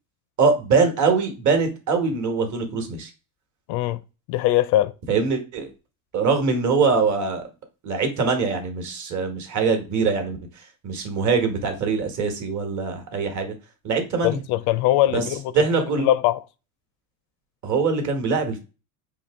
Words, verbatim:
آه، بان أوي بانت أوي إن هو توني كروس مشي. امم دي حقيقة فعلا. فاهمني؟ رغم ان هو هو لعيب تمانية، يعني مش مش حاجة كبيرة يعني، مش المهاجم بتاع الفريق الأساسي ولا أي حاجة، لعيب تمانية. بس كان هو اللي بس بيربط احنا الفرقة كلها كل ببعض. هو اللي كان ملاعب